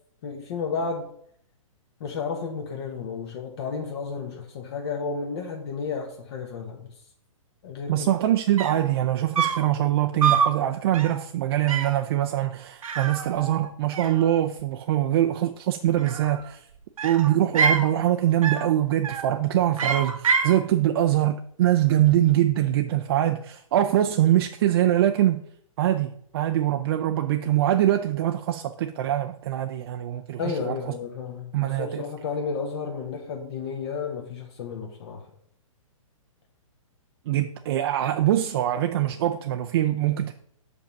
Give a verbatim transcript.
فيما بعد مش هيعرفوا يبنوا كاريرهم، او مش التعليم في الازهر مش احسن حاجه، هو من الناحيه الدينيه احسن حاجه فعلا، بس غير بس كده. مع احترامي الشديد عادي يعني، انا بشوف ناس كتير ما شاء الله بتنجح وز- على فكره عندنا في مجالي اللي انا فيه مثلا هندسه الازهر ما شاء الله في خ- غير خ- تخصص ده بالذات، وبيروحوا اوروبا ويروحوا اماكن جامده قوي بجد، فر- بيطلعوا على الفرازه زي الطب الازهر، ناس جامدين جدا جدا، فعادي. اه فلوسهم مش كتير زينا لكن عادي عادي، وربنا ربك بيكرم، وعادي دلوقتي الجامعات الخاصه بتكتر يعني بعدين عادي يعني، وممكن يخشوا ايوه جامعات ايوه خاصه انا فاهمك، لما بس هو الدنيا بصراحه تقفل. تعليم الازهر من الناحيه الدينيه مفيش احسن منه بصراحه. جد إيه، ع- بص هو على فكره مش اوبتيمال، وفي ممكن